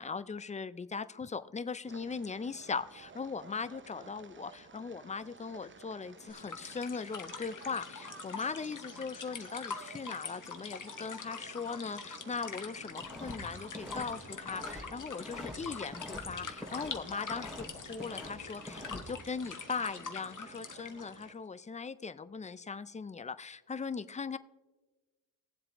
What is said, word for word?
然后就是离家出走那个事情，因为年龄小，然后我妈就找到我，然后我妈就跟我做了一次很深的这种对话。我妈的意思就是说，你到底去哪了？怎么也不跟她说呢？那我有什么困难就可以告诉她。然后我就是一言不发。然后我妈当时哭了，她说你就跟你爸一样。她说真的，她说我现在一点都不能相信你了。她说你看看。